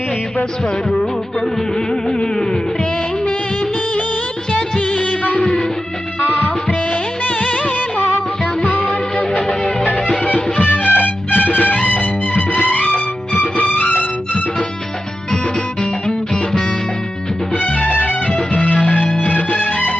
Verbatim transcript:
జీవస్వరూపం ప్రేమే నిత్య జీవం ఆ ప్రేమే మోక్ష మార్గం